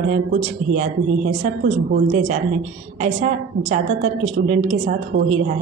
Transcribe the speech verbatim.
हैं, कुछ भी याद नहीं है, सब कुछ भूलते जा रहे हैं। ऐसा ज़्यादातर स्टूडेंट के साथ हो ही रहा है।